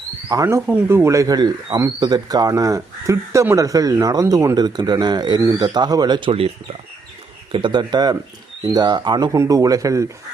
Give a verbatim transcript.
அணுகுண்டு உலைகள் அமைப்பதற்கான திட்டமிடல்கள் நடந்து கொண்டிருக்கின்றன என்கின்ற தகவலை சொல்லியிருக்கிறார். கிட்டத்தட்ட இந்த அணுகுண்டு உலைகள்